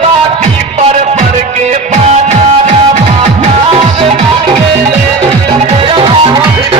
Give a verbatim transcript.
पर पर के पाना